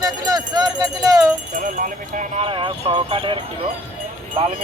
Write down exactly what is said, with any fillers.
Kilo सौ रुपये kilo. चलो लाल मिठाई अनार है सौ का डेढ़ किलो लाल